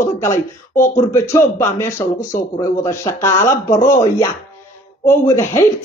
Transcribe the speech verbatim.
wada galay oo qurba joog baa meesha lagu soo guray wada shaqaala barooya oo wada hayb